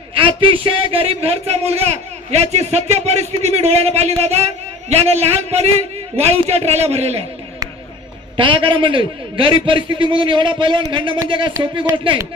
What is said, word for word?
अतिशय गरीब घरचा मुलगा, याची सत्य परिस्थिती मी डोळ्याने पाहिली दादा. याने लहानपणी वाळूच्या ट्राल्या भरलेल्या. टाळा करा मंडळी. गरीब परिस्थितीमधून एवढा पैलवान घडणं म्हणजे काय सोपी गोष्ट नाही.